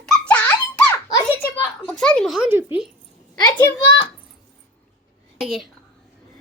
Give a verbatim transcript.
ఒకసారి మొహం చూపి